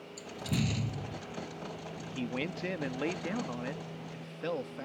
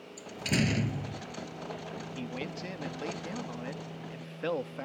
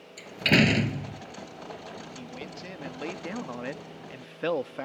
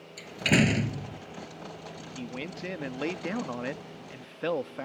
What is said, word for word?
He went in and laid down on it and fell fast.